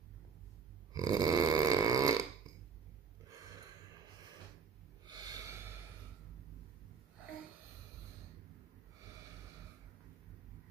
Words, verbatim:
(no speech)